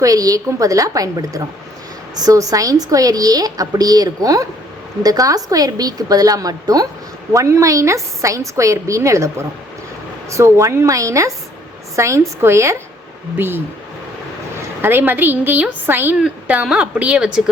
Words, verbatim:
Square ஏக்கும் பதிலாக பயன்படுத்துகிறோம். ஸோ சைன் ஸ்கொயர் ஏ அப்படியே இருக்கும். இந்த காஸ் ஸ்கொயர் பிக்கு பதிலாக மட்டும் ஒன் மைனஸ் சைன் ஸ்கொயர் பின்னு எழுத போகிறோம். So one minus sine square B. அதே மாதிரி இங்கேயும் சைன் டேர்மை அப்படியே வச்சுக்கிறோம்.